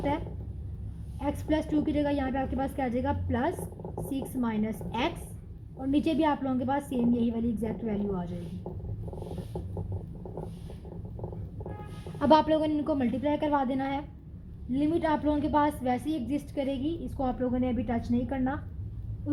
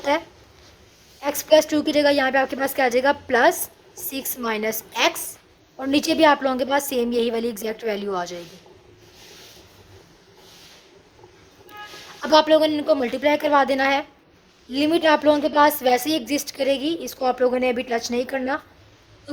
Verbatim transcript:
है x plus two की जगह यहाँ पे आपके पास क्या आ जाएगा प्लस सिक्स माइनस एक्स और नीचे भी आप लोगों के पास सेम यही वाली एग्जैक्ट वैल्यू आ जाएगी। अब आप लोगों ने इनको मल्टीप्लाई करवा देना है। लिमिट आप लोगों के पास वैसे ही एग्जिस्ट करेगी, इसको आप लोगों ने अभी टच नहीं करना।